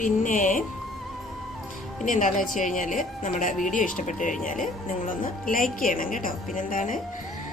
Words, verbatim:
പിന്നെ പിന്നെ എന്താണെന്ന് വെച്ച് കഴിഞ്ഞാൽ നമ്മുടെ വീഡിയോ ഇഷ്ടപ്പെട്ട് കഴിഞ്ഞാൽ നിങ്ങളൊന്ന് ലൈക്ക് ചെയ്യണം കേട്ടോ. പിന്നെന്താണ്,